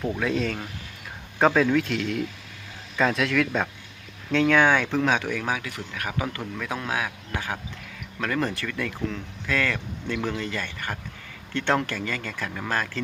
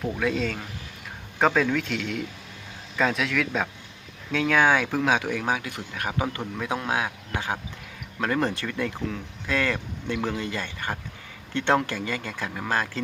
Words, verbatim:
ปลูกได้เองก็เป็นวิถีการใช้ชีวิตแบบง่ายๆพึ่งพาตัวเองมากที่สุดนะครับต้นทุนไม่ต้องมากนะครับมันไม่เหมือนชีวิตในกรุงเทพในเมืองใหญ่ๆนะครับที่ต้องแข่งแย่งแข่งขันกันมากที่